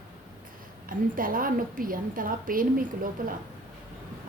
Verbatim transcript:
అంతలా నొప్పి, అంతలా పెయిన్ మీకు లోపల